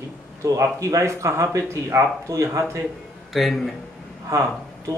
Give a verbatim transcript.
तो आपकी वाइफ कहाँ पे थी? आप तो यहाँ थे ट्रेन में। हाँ, तो